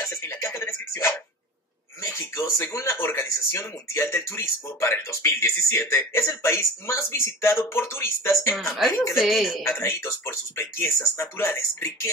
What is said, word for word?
en la caja de descripción. México, según la Organización Mundial del Turismo, para el dos mil diecisiete, es el país más visitado por turistas en mm, América Latina, atraídos por sus bellezas naturales, riquezas